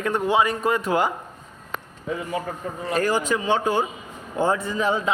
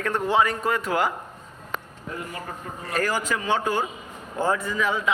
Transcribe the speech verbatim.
কিন্তু ওয়ারিং করে থোয়া এই হচ্ছে মোটর অরিজিনাল